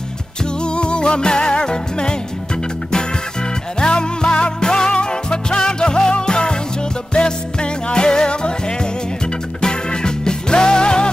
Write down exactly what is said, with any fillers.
to a married man. And am I wrong for trying to hold on to the best thing I ever had?